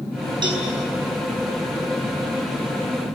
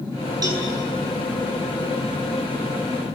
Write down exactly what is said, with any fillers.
(no speech)